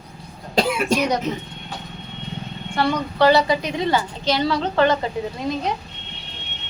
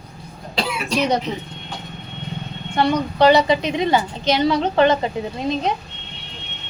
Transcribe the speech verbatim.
ಸೀದಪ್ಪ ಸಮ್ಮಗ್ ಕೊಳ್ಳ ಕಟ್ಟಿದ್ರಿಲ್ಲ ಆಕೆ ಹೆಣ್ಮಗಳು ಕೊಳ್ಳ ಕಟ್ಟಿದ್ರು ನಿನಗೆ